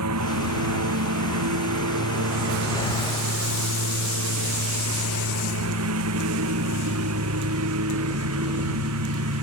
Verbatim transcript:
(no speech)